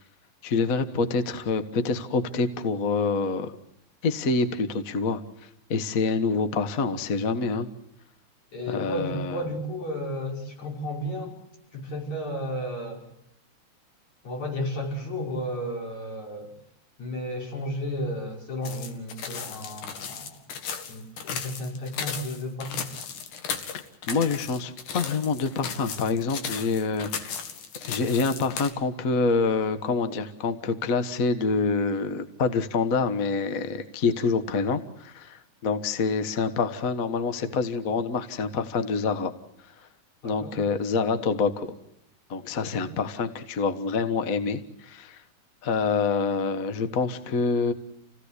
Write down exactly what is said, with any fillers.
Tu devrais peut-être euh, peut-être opter pour euh, essayer plutôt, tu vois. Essayer un nouveau parfum, on sait jamais, hein. Et toi, du, toi, Euh, du coup, euh, si je comprends bien, tu préfères, euh, on va pas dire chaque jour, euh, mais changer euh, selon une, selon un- une, une certaine fréquence de, de parfum. Moi, je change pas vraiment de parfum. Par exemple, j'ai euh, j'ai j'ai un parfum qu'on peut euh, comment dire qu'on peut classer de pas de standard, mais qui est toujours présent. Donc c'est c'est un parfum. Normalement, c'est pas une grande marque, c'est un parfum de Zara. Donc D'accord? euh, Zara Tobacco. Donc ça, c'est un parfum que tu vas vraiment aimer. Euh, je pense que